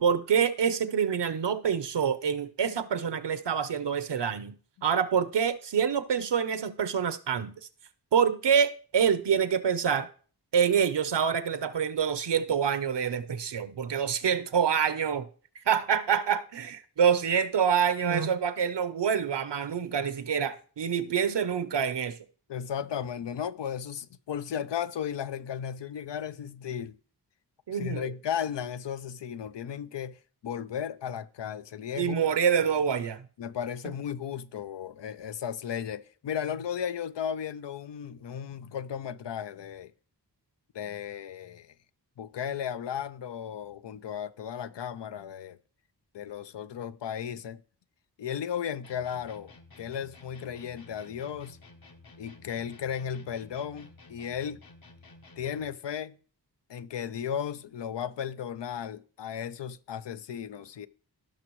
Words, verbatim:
¿por qué ese criminal no pensó en esa persona que le estaba haciendo ese daño? Ahora, ¿por qué, si él no pensó en esas personas antes, por qué él tiene que pensar en ellos ahora que le está poniendo doscientos años de, de prisión? Porque doscientos años, doscientos años, eso es para que él no vuelva más nunca, ni siquiera, y ni piense nunca en eso. Exactamente, ¿no? Pues eso es por si acaso y la reencarnación llegara a existir. Si reencarnan esos asesinos, tienen que volver a la cárcel. Y, y morir de nuevo allá. Me parece muy justo eh, esas leyes. Mira, el otro día yo estaba viendo un, un cortometraje de, de Bukele hablando junto a toda la cámara de, de los otros países. Y él dijo bien claro que él es muy creyente a Dios y que él cree en el perdón y él tiene fe en que Dios lo va a perdonar a esos asesinos.